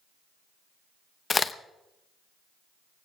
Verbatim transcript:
(no speech)